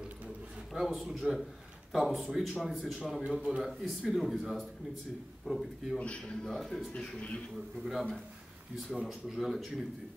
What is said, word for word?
pravosuđe. Tamo su i članice i članovi odbora i svi drugi zastupnici propitkivali kandidate, slušali njihove programe i sve ono što žele činiti